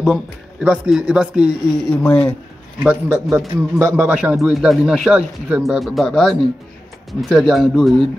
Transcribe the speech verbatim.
Bon, et parce que et parce que et moi m'a m'a m'a m'a charge d'Android là, il en charge, il fait bah bah mais me servir Android